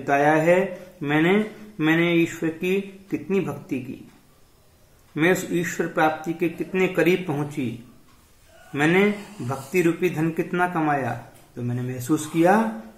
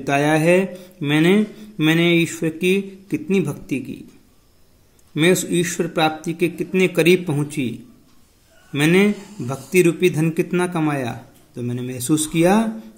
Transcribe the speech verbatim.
गाया है, मैंने मैंने ईश्वर की कितनी भक्ति की, मैं उस ईश्वर प्राप्ति के कितने करीब पहुंची, मैंने भक्ति रूपी धन कितना कमाया। तो मैंने महसूस किया